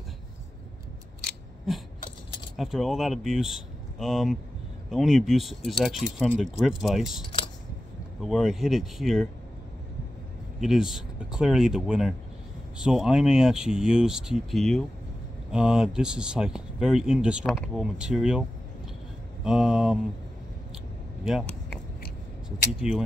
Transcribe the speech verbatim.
After all that abuse, um, the only abuse is actually from the grip vise, but where I hit it here, it is clearly the winner. So I may actually use T P U. Uh, this is like very indestructible material. Um, yeah, so T P U.